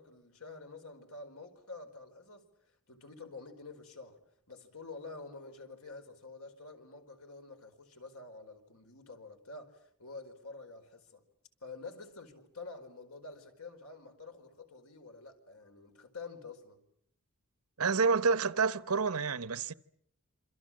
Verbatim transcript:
الشهري مثلا بتاع الموقع بتاع الحصص تلتمية اربعمية جنيه في الشهر، بس تقول له والله هو مش هيبقى فيه حصص، هو ده اشتراك من الموقع كده، وابنك هيخش مثلا على الكمبيوتر ولا بتاع ويقعد يتفرج على الحصه. فالناس لسه مش مقتنعه بالموضوع ده، علشان كده مش عارف محتار اخد الخطوه دي ولا لا. يعني انت خدتها امتى اصلا؟ انا زي ما قلت لك خدتها في الكورونا يعني، بس